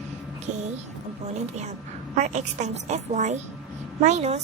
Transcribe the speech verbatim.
Okay, component, we have R x times Fy minus